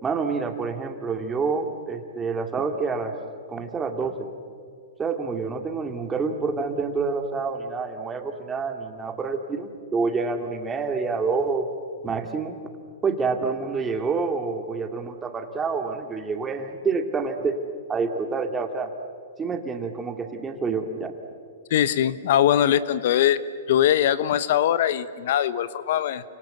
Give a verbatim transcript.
Mano, mira, por ejemplo, yo, este, el asado es que a las, comienza a las doce. O sea, como yo no tengo ningún cargo importante dentro del asado ni nada, yo no voy a cocinar ni nada por el estilo, yo voy llegando a una y media, dos máximo, pues ya todo el mundo llegó, o, o ya todo el mundo está parchado, bueno, yo llego directamente a disfrutar ya, o sea, ¿sí me entiendes? Como que así pienso yo, ya. Sí, sí. Ah, bueno, listo. Entonces yo voy a llegar como a esa hora y, y nada, de igual forma me,